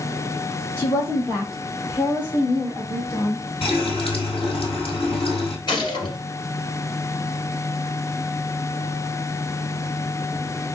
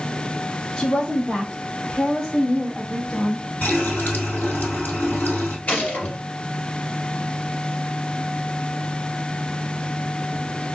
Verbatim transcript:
She was, in fact, carelessly near every dawn.